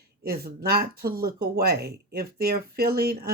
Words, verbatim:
is not to look away. If they're feeling